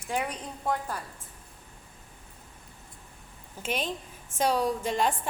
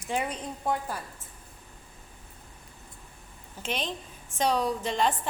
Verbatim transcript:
Very important. Okay? So, the last